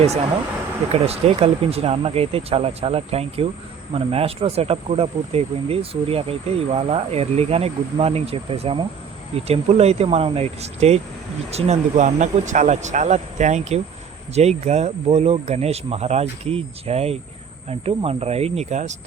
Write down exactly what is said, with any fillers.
చేశాము. ఇక్కడ స్టే కల్పించిన అన్నకైతే చాలా చాలా థ్యాంక్ యూ. మన మ్యాస్ట్రో సెటప్ కూడా పూర్తి అయిపోయింది. సూర్యకైతే ఇవాళ ఎర్లీగానే గుడ్ మార్నింగ్ చెప్పేశాము. ఈ టెంపుల్లో అయితే మనం నైట్ స్టే ఇచ్చినందుకు అన్నకు చాలా చాలా థ్యాంక్ యూ. జై గ బోలో గణేష్ మహారాజ్కి జై అంటూ మన రైడ్ని ఇక